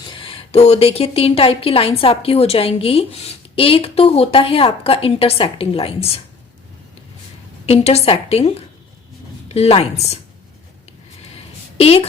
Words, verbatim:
तो देखिए तीन टाइप की लाइंस आपकी हो जाएंगी। एक तो होता है आपका इंटरसेक्टिंग लाइंस, इंटरसेक्टिंग लाइंस। एक